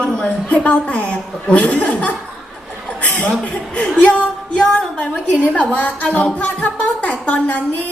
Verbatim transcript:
ทำไมให้เป้าแตกย่อย่อลงไปเมื่อกี้นี้แบบว่าอารมณ์ถ้าถ้าเป้าแตกตอนนั้นนี่